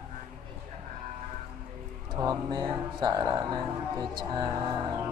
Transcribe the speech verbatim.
Thom me xả ra nè cái cha